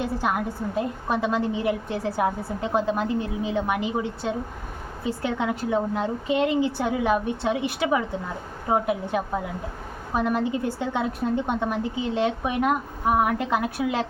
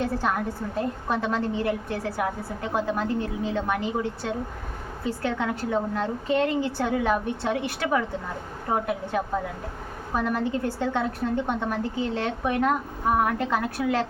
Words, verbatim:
చేసే ఛాన్సెస్ ఉంటాయి. కొంతమంది మీరు హెల్ప్ చేసే ఛాన్సెస్ ఉంటాయి. కొంతమంది మీరు మీలో మనీ కూడా ఇచ్చారు, ఫిజికల్ కనెక్షన్లో ఉన్నారు, కేరింగ్ ఇచ్చారు, లవ్ ఇచ్చారు, ఇష్టపడుతున్నారు. టోటల్లీ చెప్పాలంటే కొంతమందికి ఫిజికల్ కనెక్షన్ ఉంది, కొంతమందికి లేకపోయినా అంటే కనెక్షన్ లేక